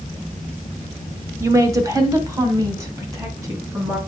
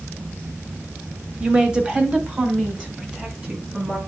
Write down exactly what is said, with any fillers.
You may depend upon me to protect you from Mark